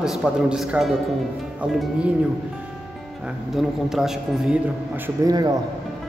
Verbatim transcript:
Esse padrão de escada com alumínio, é, dando um contraste com vidro, acho bem legal.